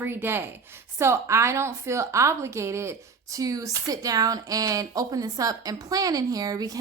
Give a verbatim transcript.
every day. So I don't feel obligated to sit down and open this up and plan in here because